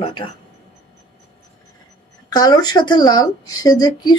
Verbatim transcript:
বাটা কালোর সাথে লাল সে যে কি